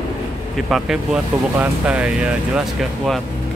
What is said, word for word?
dipakai buat bobok lantai, ya jelas gak kuat.